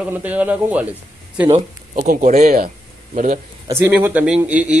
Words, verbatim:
no tenga nada con Wallace, ¿sí, no? O con Corea, ¿verdad? Así mismo también, y, y